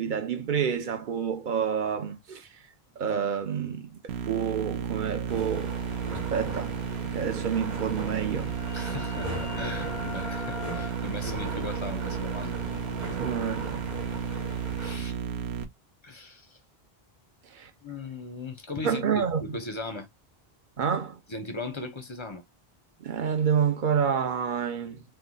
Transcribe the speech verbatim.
d'impresa, può, ehm, ehm, può, come, può, aspetta, che adesso mi informo meglio. Mi ho messo in difficoltà con questa domanda. Mm, come ti senti per questo esame? Ah? Ti senti pronto per questo esame? Eh, devo ancora